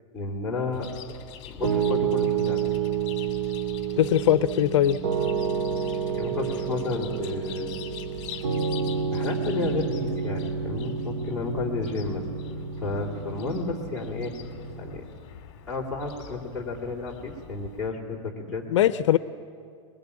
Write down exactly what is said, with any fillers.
لان انا بصرف وقت كله في اللعبه. تصرف وقتك في ايه طيب؟ يعني بصرف مثلا في حاجات تانية غير دي يعني فاهمني؟ ممكن انا ممكن انزل الجيم مثلا. فالمهم بس يعني ايه يعني انا انصحك انك ترجع تاني تلعب بيس لان فيها شويه باكجات. ماشي. طب